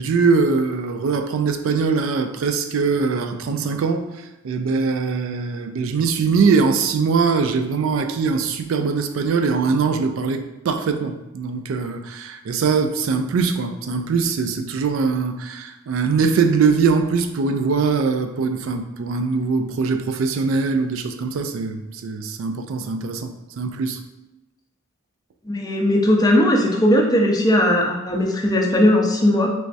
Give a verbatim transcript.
J'ai dû euh, réapprendre l'espagnol à presque à trente-cinq ans. Et ben, ben, je m'y suis mis et en six mois, j'ai vraiment acquis un super bon espagnol et en un an, je le parlais parfaitement. Donc, euh, et ça, c'est un plus, quoi. C'est un plus, c'est, c'est toujours un, un effet de levier en plus pour une voie, pour une, enfin, pour un nouveau projet professionnel ou des choses comme ça. C'est, c'est, c'est important, c'est intéressant, c'est un plus. Mais, mais totalement, et c'est trop bien que tu aies réussi à, à maîtriser l'espagnol en six mois.